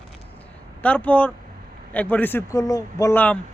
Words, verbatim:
তারপর একবার রিসিভ করলো, বললাম